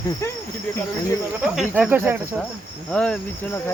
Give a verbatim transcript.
Video করো video করো।